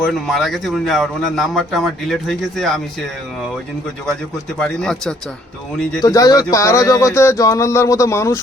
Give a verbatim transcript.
ওই মারা গেছে, উনি ওনার নাম্বারটা আমার ডিলিট হয়ে গেছে, আমি সে ওই দিন যোগাযোগ করতে পারিনি। আচ্ছা আচ্ছা। তো উনি যে যাই হোক পায়রা জগতে জয়নালদার মতো মানুষ